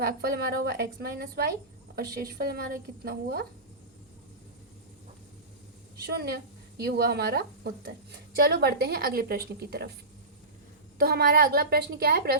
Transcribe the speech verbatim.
भागफल हमारा हुआ x माइनस वाई और शेषफल हमारा कितना हुआ, शून्य। ये हुआ हमारा उत्तर। चलो बढ़ते हैं अगले प्रश्न की तरफ। तो हमारा अगला प्रश्न क्या है,